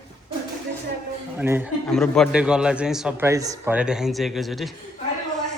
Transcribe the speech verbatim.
अनि हाम्रो बर्थडे गर्ललाई चाहिँ सरप्राइज भएर देखाइन्छ एकैचोटि